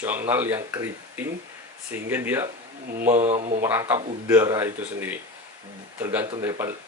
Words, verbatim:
yang keriting sehingga dia merangkap udara itu sendiri. Tergantung daripada